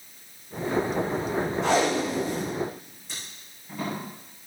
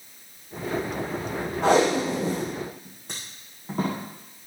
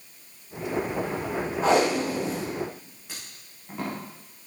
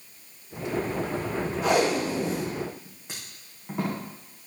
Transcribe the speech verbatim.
(no speech)